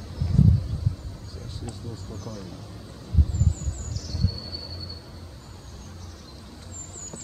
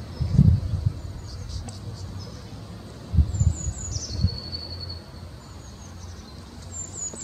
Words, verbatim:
Wszystko spokojnie.